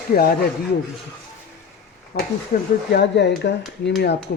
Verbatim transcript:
प्याज रेडी हो गई। अब उसके अंदर क्या जाएगा ये मैं आपको